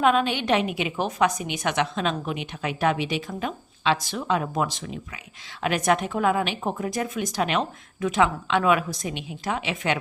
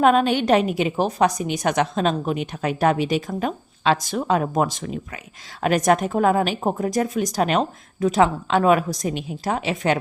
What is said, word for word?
लानानै दायनिगिरिखौ फासिनि साजा होनांगौनि थाखाय दाबि दैखांदों आटसु आरो बनसुनिफ्राय। आरो जाथायखौ लानानै क'क्राझार पुलिस थानायाव दुथां आनवार हुसैननि हेंथा एफआइआर